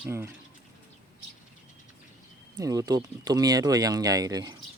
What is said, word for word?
อืมนี่ดูตัวตัวเมียด้วยอย่างใหญ่เลย